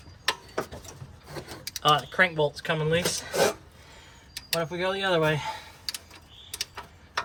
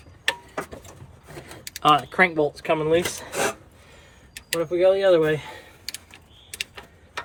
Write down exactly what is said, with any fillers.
Alright, crank bolt's coming loose. What if we go the other way?